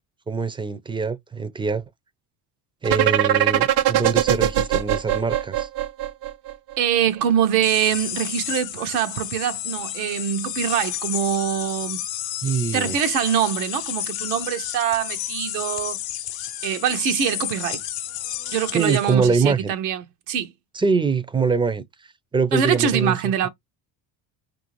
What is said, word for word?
como esa entidad, entidad eh, donde se registran esas marcas. Eh, como de mm, registro de, o sea, propiedad, no, em, copyright, como te Y refieres al nombre, ¿no? Como que tu nombre está metido. Eh, vale, sí, sí, el copyright. Yo creo que lo sí, como llamamos la así aquí imagen, también. Sí, sí, como la imagen. Pero los pues derechos digamos de en imagen este, de la.